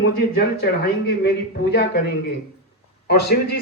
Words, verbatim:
मुझे जल चढ़ाएंगे, मेरी पूजा करेंगे और शिव जी